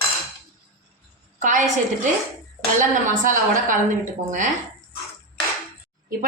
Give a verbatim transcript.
காயை சேர்த்துட்டு நல்லா இந்த மசாலாவோட கலந்து விட்டுக்கோங்க. இப்போ